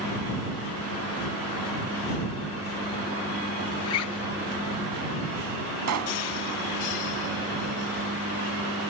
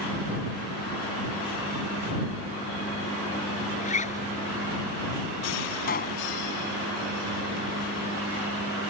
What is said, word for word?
(no speech)